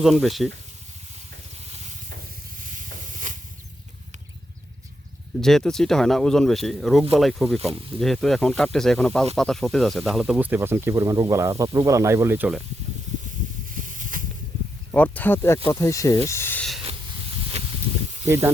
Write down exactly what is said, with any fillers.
ওজন বেশি, যেহেতু চিটা হয় না ওজন বেশি, রোগবালাই খুবই কম। যেহেতু এখন কাটতেছে, এখনো পাতা সতেজ আছে, তাহলে তো বুঝতে পারছেন কী পরিমাণ রোগবালা, অর্থাৎ রোগবালা নাই বললেই চলে। অর্থাৎ এক কথাই শেষ, এই